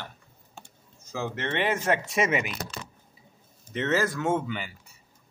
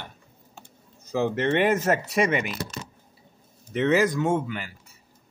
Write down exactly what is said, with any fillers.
So there is activity, there is movement.